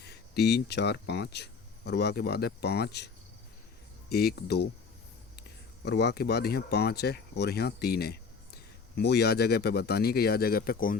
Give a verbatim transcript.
तीन चार पाँच और वाह के बाद है पाँच एक दो और वाह के बाद यहाँ पाँच है और यहाँ तीन है। वो या जगह पे बतानी कि या जगह पे कौन